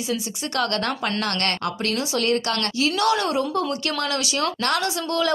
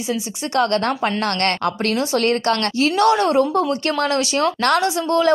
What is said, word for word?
Season சிக்ஸுக்காக தான் பண்ணாங்க அப்படின்னு சொல்லியிருக்காங்க. இன்னொன்னு ரொம்ப முக்கியமான விஷயம், நானும் சிம்புல